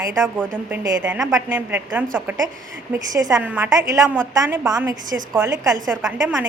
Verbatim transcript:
మైదా గోధుమ పిండి ఏదైనా, బట్ నేను బ్రెడ్ క్రమ్స్ ఒకటే మిక్స్ చేశాను అనమాట. ఇలా మొత్తాన్ని బాగా మిక్స్ చేసుకోవాలి కలిసే వరకు. అంటే మనకి